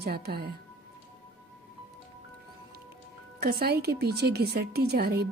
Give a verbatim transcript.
जाता है। कसाई के पीछे घिसटती जा रही